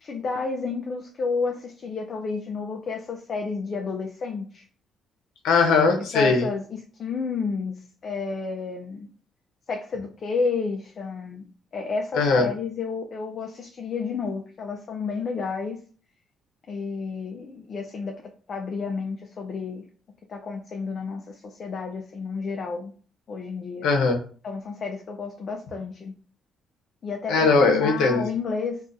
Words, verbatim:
te dar exemplos que eu assistiria talvez de novo, que é essas séries de adolescente. Aham, Tipo sei. essas Skins, é, Sex Education. é, essas Aham. séries eu, eu assistiria de novo, porque elas são bem legais. E, e assim, dá pra, pra abrir a mente sobre o que tá acontecendo na nossa sociedade, assim, num geral, hoje em dia. Aham. Então são séries que eu gosto bastante. E até É, para não, eu treinar o entendo. inglês,